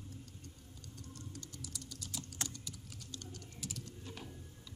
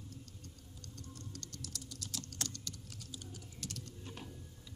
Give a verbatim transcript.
(no speech)